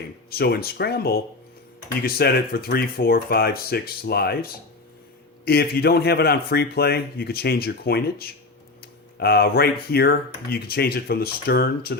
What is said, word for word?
So in Scramble, you can set it for three, four, five, six lives. If you don't have it on free play, you could change your coinage. Uh, right here, you can change it from the stern to the